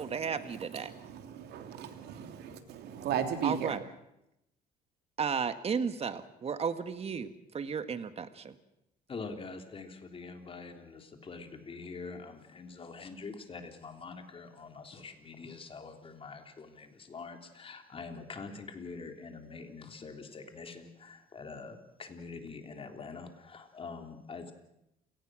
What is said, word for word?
to have you today. Glad to be All here. Right. Uh, Enzo, we're over to you for your introduction. Hello, guys. Thanks for the invite, and it's a pleasure to be here. I'm Enzo Hendricks. That is my moniker on my social medias. However, my actual name is Lawrence. I am a content creator and a maintenance service technician at a community in Atlanta. Um, I